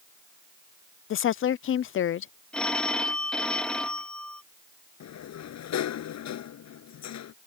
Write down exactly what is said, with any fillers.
The settler came third.